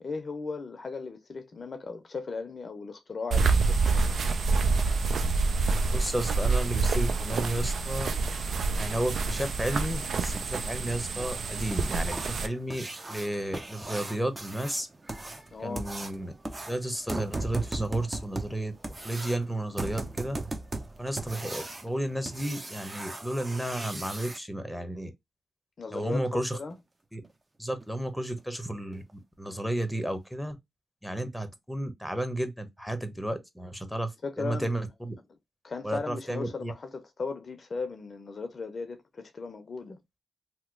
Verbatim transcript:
إيه هو الحاجة اللي بتثير اهتمامك أو الاكتشاف العلمي أو الاختراع اللي بتشوفه؟ بُص يا اسطى، أنا اللي بيثير اهتمامي يا اسطى يعني هو اكتشاف علمي، بس اكتشاف علمي يا اسطى قديم، يعني اكتشاف علمي ل للرياضيات والماس. كان آه. نظريات يا اسطى زي نظرية فيثاغورس ونظرية أوكليديان ونظريات كده. فأنا يا اسطى باح باقول الناس دي يعني لولا إنها ما عملتش م يعني لو هم ما نظرياتها كانوش اخ وكده. بالضبط، لو هم ما كانوش اكتشفوا ال النظرية دي أو كده، يعني أنت هتكون تعبان جدًا في حياتك دلوقتي، يعني مش هتعرف لا إما الفكرة تعمل شغل كان ولا فعلا هتعرف مش تعمل هنوصل أي ح لمرحلة التطور دي بسبب إن النظريات الرياضية ديت مكانتش تبقى موجودة.